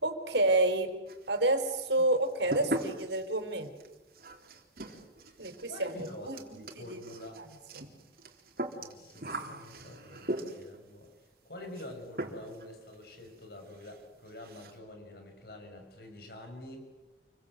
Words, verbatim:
Ok, adesso, ok, adesso devi chiedere tu a me. Quindi qui siamo tutti di distanza. Quale pilota di Formula uno è stato scelto da programma giovani della McLaren a tredici anni?